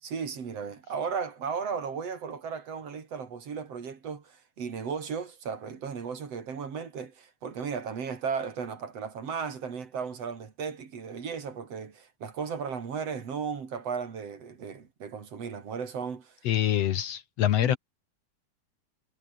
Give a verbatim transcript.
Sí, sí, mira, ve. Ahora, ahora lo voy a colocar acá en una lista de los posibles proyectos y negocios, o sea, proyectos y negocios que tengo en mente, porque mira, también está, está en la parte de la farmacia, también está un salón de estética y de belleza, porque las cosas para las mujeres nunca paran de, de de- de consumir. Las mujeres son. Es la mayoría